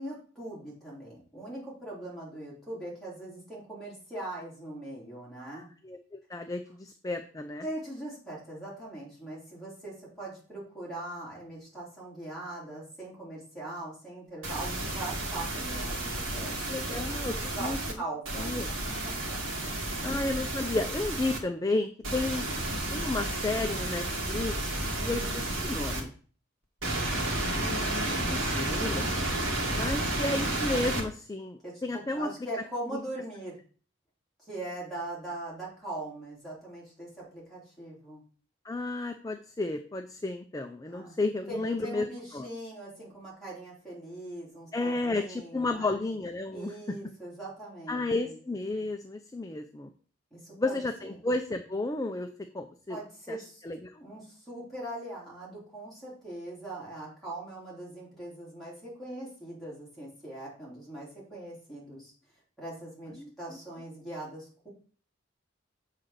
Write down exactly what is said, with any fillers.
YouTube também. O único problema do YouTube é que às vezes tem comerciais no meio, né. É verdade, aí te desperta, né. Aí te desperta, exatamente, mas se você você pode procurar, eh, meditação guiada, sem comercial, sem intervalo, que já salva. Ah, eu não sabia. Eu vi também que tem tem uma série no Netflix, e eu esqueci o nome. Mas que é isso mesmo, assim, Que é tem tipo, até um acho que é Como aplicativo. Dormir, que é da da da Calm, exatamente desse aplicativo. Ah, pode ser, pode ser então. Eu não Ah, sei, eu não tem lembro tem um mesmo o nome. bichinho, assim, com uma carinha feliz, um É, tipo sorrisinho, uma né. bolinha, né, um Isso, ah, exatamente. esse mesmo, esse mesmo. Isso Você pode já ser tentou, esse é bom? Eu você co você Pode você ser acha que é su legal? um super aliado, com certeza, a Calm é uma das empresas mais reconhecidas, assim, esse app é um dos mais reconhecidos para essas Ah. meditações guiadas com